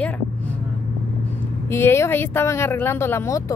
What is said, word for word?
Y ellos ahí estaban arreglando la moto.